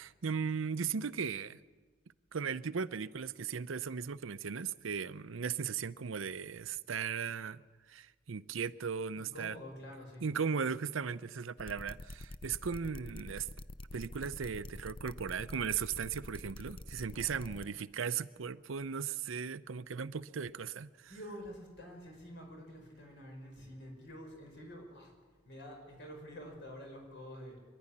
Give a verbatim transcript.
Mm, yo siento que con el tipo de películas que siento eso mismo que mencionas, que mm, una sensación como de estar inquieto, no estar Incómodo, claro, sí. incómodo, justamente esa es la palabra. Es con las películas de terror corporal, como La Sustancia, por ejemplo, que se empieza a modificar su cuerpo, no sé, como que da un poquito de cosa. Dios, la sustancia, sí, me acuerdo que la fui también a ver en el cine. Dios, en serio, ah, me da escalofrío hasta ahora en los codos